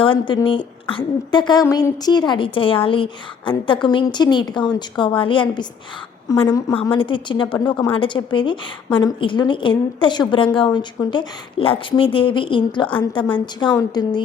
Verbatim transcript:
భగవంతుని అంతకు మించి రెడీ చేయాలి, అంతకు మించి నీట్గా ఉంచుకోవాలి అనిపిస్తుంది. మనం మా అమ్మనైతే చిన్నప్పటి ఒక మాట చెప్పేది, మనం ఇల్లుని ఎంత శుభ్రంగా ఉంచుకుంటే లక్ష్మీదేవి ఇంట్లో అంత మంచిగా ఉంటుంది.